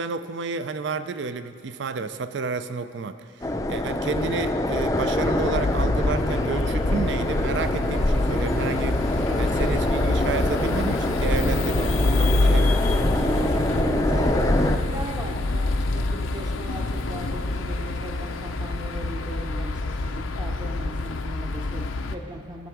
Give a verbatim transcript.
okumayı, hani vardır ya öyle bir ifade var, satır arasında okumak. Yani kendini e, başarılı olarak algılarken ölçütün neydi merak ettiğim için söylüyorum. Herhangi ben seni hiç inşa yazabildiğim için değerlendirdim.